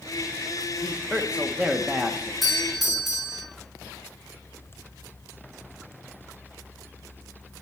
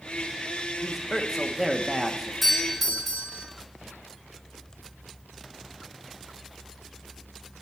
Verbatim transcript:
These hurts so very bad.